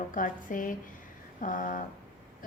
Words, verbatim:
card से